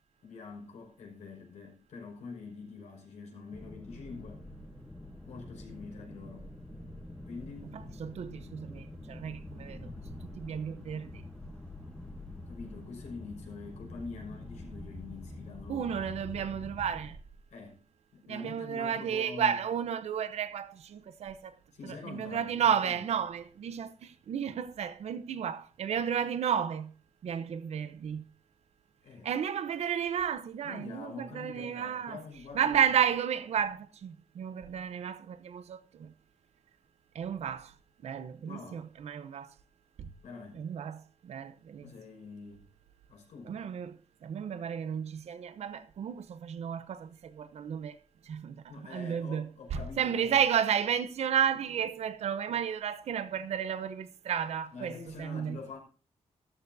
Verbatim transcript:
bianco e verde, però come vedi di vasi ce ne sono almeno venticinque, molto simili tra di loro. Quindi? Infatti sono tutti, scusami, cioè non è che come vedo, sono tutti bianchi e verdi. Capito, questo è l'inizio, è colpa mia, non li decido io gli inizi. Uno ne dobbiamo trovare. Eh. Ne abbiamo trovati, trovati, guarda, uno, due, tre, quattro, cinque, sei, sette, sì, ne abbiamo trovati nove, nove, diciassette, ventiquattro, ne abbiamo trovati nove bianchi e verdi. Eh. E andiamo a vedere nei vasi, dai, andiamo, andiamo a guardare andiamo, nei vasi. Andiamo, vabbè, dai, come, guarda, facci, andiamo a guardare nei vasi, guardiamo sotto. È un vaso, bello, bellissimo, no. Ma è un vaso. Veramente. È un vaso, bello, bellissimo. Sei astuto. A me, non mi, a me mi pare che non ci sia niente. Vabbè, comunque sto facendo qualcosa, ti stai guardando me. Cioè, eh, ho, ho sembri, sai cosa? I pensionati che si mettono con le mani sulla schiena a guardare i lavori per strada. Ma questo sembra. Lo fa?